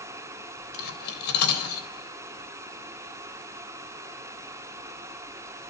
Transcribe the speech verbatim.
(no speech)